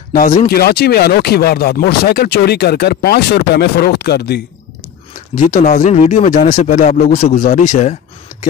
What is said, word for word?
नाज़रीन, कराची में अनोखी वारदात, मोटरसाइकिल चोरी कर कर पाँच सौ रुपये में फ़रोख्त कर दी। जी तो नाज़रीन, वीडियो में जाने से पहले आप लोगों से गुजारिश है कि